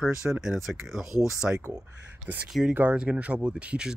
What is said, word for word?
person, and it's like a whole cycle. The security guards get in trouble, the teachers